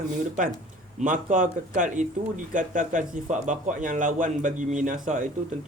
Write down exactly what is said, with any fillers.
minggu depan. Maka kekal itu dikatakan sifat baqa yang lawan bagi minasa itu tentu